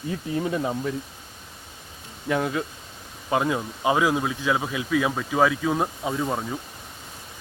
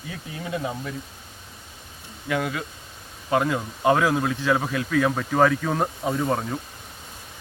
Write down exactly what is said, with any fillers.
ഈ ടീമിൻ്റെ നമ്പർ ഞങ്ങൾക്ക് പറഞ്ഞു തന്നു. അവരെ ഒന്ന് വിളിച്ച് ചിലപ്പോൾ ഹെൽപ്പ് ചെയ്യാൻ പറ്റുമായിരിക്കുമെന്ന് അവർ പറഞ്ഞു.